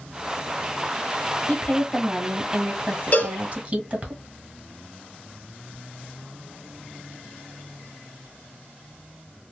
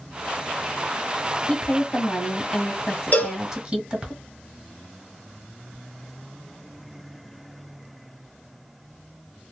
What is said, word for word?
You pay with the money and your plexiglass to keep the